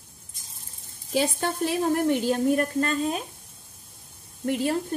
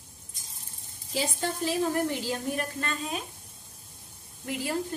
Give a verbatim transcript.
Gas का flame हमें medium ही रखना है। मीडियम